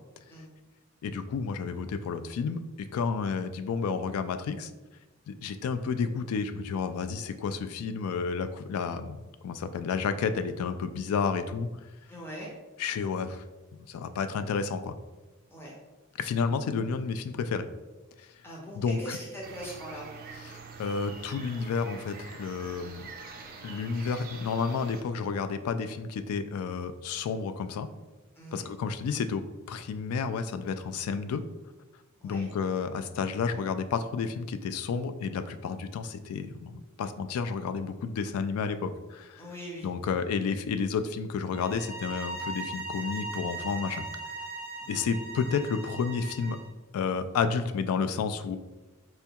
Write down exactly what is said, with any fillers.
Et du coup, moi, j'avais voté pour l'autre film et quand elle dit: «Bon, ben, on regarde Matrix», j'étais un peu dégoûté. Je me dis: «Oh vas-y, c'est quoi ce film?» heu, la cou la comment ça s'appelle? La jaquette, elle était un peu bizarre et tout. Je fais: «Ouais, ça va pas être intéressant, quoi». Finalement, c'est devenu un de mes films préférés. Donc Heu, tout l'univers en fait, le, mmh, l'univers normalement à l'époque je regardais pas des films qui étaient, heu, sombres comme ça. Parce que comme je te dis, c'était au primaire, ouais, ça devait être en CM2. Donc, Ouais. heu, à cet âge-là, je regardais pas trop des films qui étaient sombres et la plupart du temps, c'était on va pas se mentir, je regardais beaucoup de dessins animés à l'époque. Oui. Donc, heu et les f et les autres films que je regardais, c'était un peu des films comiques pour enfants, machin. Et c'est peut-être le premier film, heu, adulte, mais dans le sens où